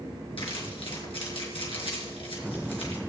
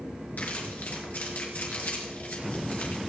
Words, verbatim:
(no speech)